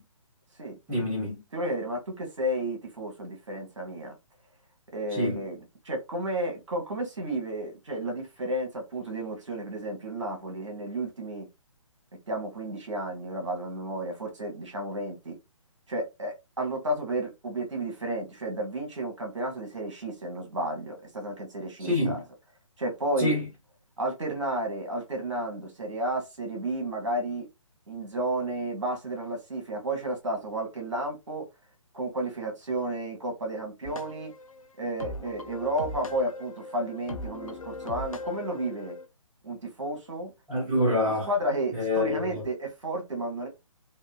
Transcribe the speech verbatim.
Sì, Dimmi, dimmi. ti volevo dire, ma tu che sei tifoso a differenza mia, Sì. eh, cioè come, co- come si vive, cioè, la differenza appunto di emozione, per esempio il Napoli che negli ultimi, mettiamo quindici anni, ora vado a memoria, forse diciamo venti, cioè eh, ha lottato per obiettivi differenti, cioè da vincere un campionato di Serie C se non sbaglio, è stato anche in Serie C in Sì, casa, cioè poi sì, alternare, alternando Serie A, Serie B, magari in zone basse della classifica, poi c'era stato qualche lampo con qualificazione in Coppa dei Campioni, eh, eh, Europa, poi appunto fallimenti come lo scorso anno. Come lo vive un tifoso di una allora, squadra che eh, storicamente è forte, ma non è